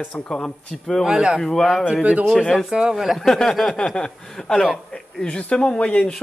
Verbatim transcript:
reste encore un petit peu, voilà, on a pu voir, un petit peu de rose encore, voilà. Alors, ouais. Justement, moi, il y a une chose